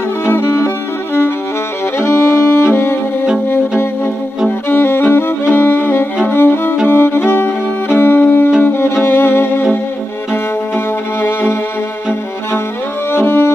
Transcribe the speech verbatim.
(no speech)